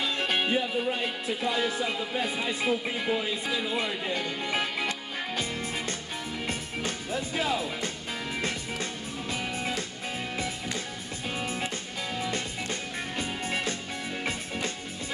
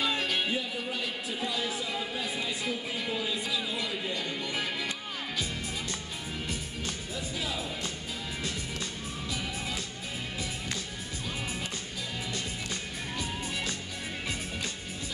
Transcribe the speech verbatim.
You have the right to call yourself the best high school b-boys in Oregon. Let's go!